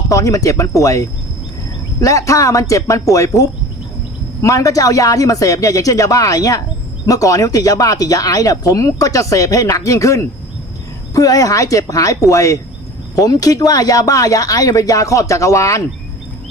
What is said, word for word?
ตอนที่มันเจ็บมันป่วยและถ้ามันเจ็บมันป่วยปุ๊บมันก็จะเอายาที่มันเสพเนี่ยอย่างเช่นยาบ้าอย่างเงี้ยเมื่อก่อนเนี่ยติดยาบ้าติดยาไอซ์เนี่ยผมก็จะเสพให้หนักยิ่งขึ้นเพื่อให้หายเจ็บหายป่วยผมคิดว่ายาบ้ายาไอซ์เนี่ยเป็นยาครอบจักรวาล